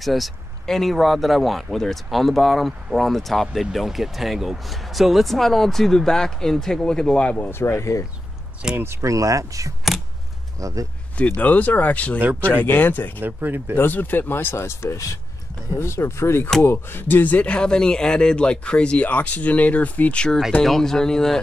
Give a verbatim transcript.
access any rod that I want, whether it's on the bottom or on the top. They don't get tangled. So let's slide on to the back and take a look at the live wells right here. Same spring latch. Love it. Dude, those are actually They're gigantic. Big. They're pretty big. Those would fit my size fish. Those are pretty cool. Does it have any added like crazy oxygenator feature I things or any of that?